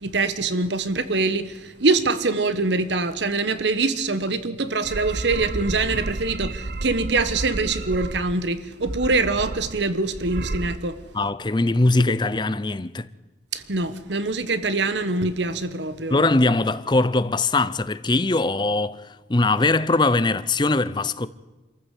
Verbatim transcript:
i testi sono un po' sempre quelli. Io spazio molto in verità, cioè nella mia playlist c'è un po' di tutto, però se devo sceglierti un genere preferito che mi piace sempre di sicuro il country, oppure il rock stile Bruce Springsteen, ecco. Ah, ok, quindi musica italiana niente. No, la musica italiana non mi piace proprio. Allora andiamo d'accordo abbastanza, perché io ho una vera e propria venerazione per Vasco